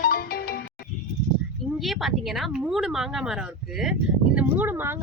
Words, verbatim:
இங்கேயே பாத்தீங்கன்னா மூணு மாங்காய் மரம் இருக்கு. இந்த மூணு மாங்காய்